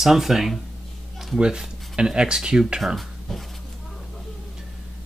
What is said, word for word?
something with an x cubed term.